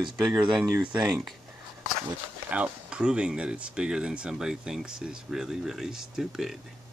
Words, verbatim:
is bigger than you think, without proving that it's bigger than somebody thinks, is really, really stupid.